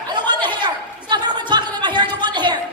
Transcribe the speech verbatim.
I don't want the hair. It's not what we're talking about my hair. I don't want the hair.